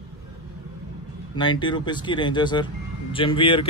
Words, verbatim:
ninety rupees की range है sir, gym wear